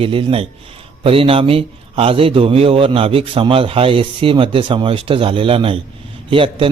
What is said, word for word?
केलेली नाही. परिणामी आजही धोमीवर नाभिक समाज हा एस सीमध्ये समाविष्ट झालेला नाही. ही अत्यंत